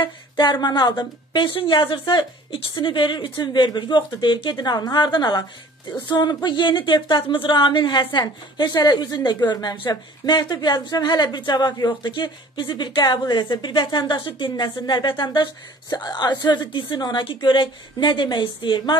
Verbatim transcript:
dərman aldım. beşin yazırsa ikisini verir, üçün vermir. Yoxdur deyir, gedin alın, hardan alaq? Son bu yeni deputatımız Ramin Həsən, heç hələ üzünü də görməmişəm. Məktub yazmışam, hələ bir cavab yoxdur ki, bizi bir qəbul eləsə, bir vətəndaşı dinləsinlər, vətəndaş sözü desin ona ki, görək nə demək istəyir.